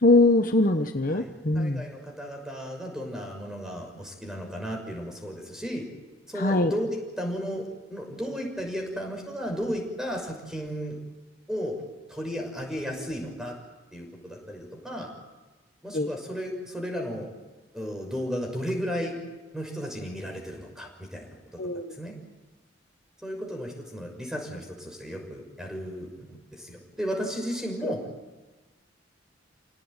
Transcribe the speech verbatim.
おお、そうなんですね。はい。うん。海外の方々がどんなものがお好きなのかなっていうのもそうですし、そのはい。どういったもののどういったディレクターの人がどういった作品を取り上げやすいのかっていうことだったりだとか、もしくはそれそれらのう動画がどれぐらいの人たちに見られてるのかみたいなこととかですね。そういうことの一つのリサーチの一つとしてよくやるんですよ。で、私自身も